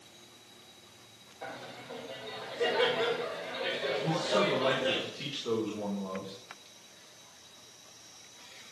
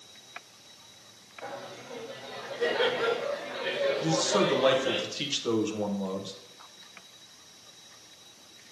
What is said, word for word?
It is so delightful to teach those one loves.